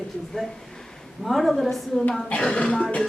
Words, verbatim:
Mağaralara sığınan kadınlarla